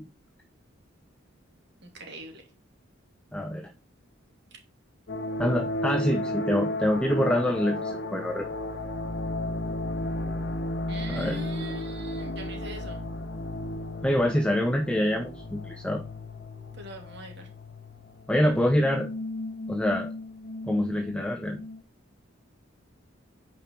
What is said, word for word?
Increíble. A ver. Anda. Ah, sí, sí, tengo, tengo que ir borrando las letras. Bueno, a ver. A ver. Mm, yo no hice eso. No, igual si sale una que ya hayamos utilizado. Pues la vamos a girar. Oye, la puedo girar. O sea, como si la girara real.